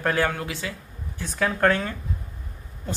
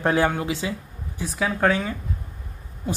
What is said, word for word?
पहले हम लोग इसे स्कैन करेंगे।